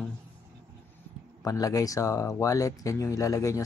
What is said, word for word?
panlagay sa wallet. Yan yung ilalagay nyo